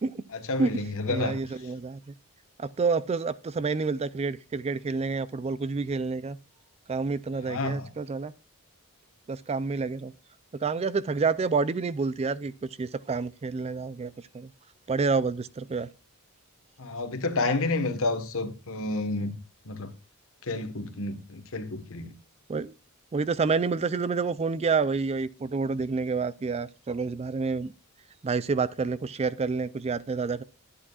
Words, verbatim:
अच्छा फील्डिंग करता ना। बाकी सब मजाक है। अब तो अब तो अब तो समय नहीं मिलता क्रिकेट क्रिकेट खेलने का या फुटबॉल कुछ भी खेलने का। काम ही इतना रह गया है हाँ। आजकल साला। बस काम में ही लगे रहो। और काम क्या, फिर थक जाते हैं, बॉडी भी नहीं बोलती यार कि कुछ ये सब काम खेलने जाओ या कुछ करो। पड़े रहो बस बिस्तर पे यार। हाँ, अभी तो टाइम भी नहीं मिलता उस सब अम, मतलब खेल कूद खेल कूद के लिए। वही वही तो समय नहीं मिलता, इसलिए तो मैंने को फोन किया, वही वही फोटो वोटो देखने के बाद कि यार चलो इस बारे में भाई से बात कर लें, कुछ शेयर कर लें, कुछ यादें ताज़ा